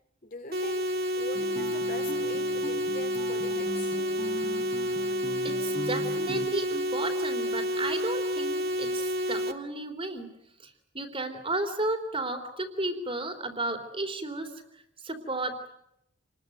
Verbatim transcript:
Do you think voting is the best way to influence politics? It's definitely important, but I don't think it's the only way. You can also talk to people about issues, support